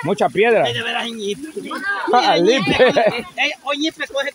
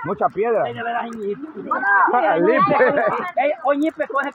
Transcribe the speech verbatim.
Mucha piedra. Ella de veras Ñipe. Ñipe coge